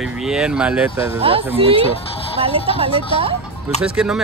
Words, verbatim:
Bien maleta desde ¿Ah, hace sí? mucho. ¿Maleta, maleta? Pues es que no me